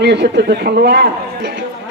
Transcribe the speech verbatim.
এসেছে যে খেলোয়াড়